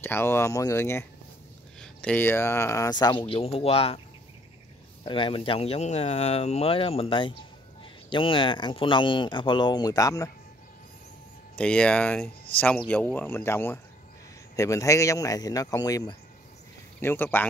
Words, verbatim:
Chào mọi người nha. Thì uh, sau một vụ hữu qua, đợt này mình trồng giống uh, mới đó mình đây, giống uh, Anfonon Apollo mười tám đó. Thì uh, sau một vụ uh, mình trồng uh, thì mình thấy cái giống này thì nó không im mà. Nếu các bạn